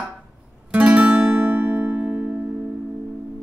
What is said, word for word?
(no speech)